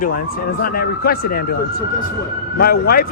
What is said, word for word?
ambulance, and it's not a requested ambulance. So, so guess what? My wife